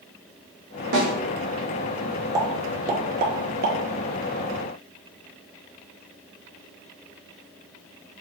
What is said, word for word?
(no speech)